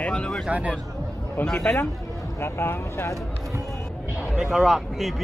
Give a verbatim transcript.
Followers channel. Konti pa lang. Wala pa masyado. Mega Rock T V.